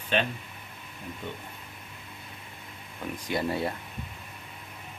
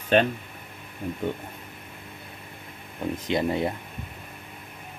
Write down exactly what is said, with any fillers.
persen untuk pengisiannya ya.